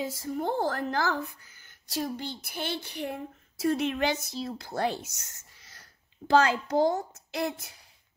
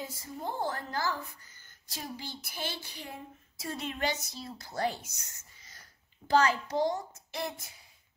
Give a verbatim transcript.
is small enough to be taken to the rescue place. By bolt, it